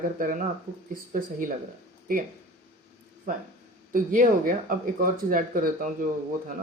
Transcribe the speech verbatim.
करता रहना, आपको किस पे सही लग रहा है। ठीक है, फाइन। तो ये हो गया। अब एक और चीज़ ऐड कर देता हूँ, जो वो था ना